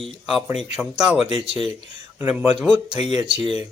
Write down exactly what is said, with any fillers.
આપણી ક્ષમતા વધે છે અને મજબૂત થઈએ છીએ।